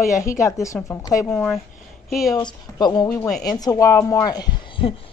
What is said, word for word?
Oh yeah, he got this one from Claiborne Hills, but when we went into Walmart